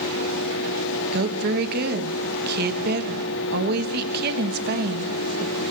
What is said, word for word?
Goat very good. Kid better. Always eat kid in Spain.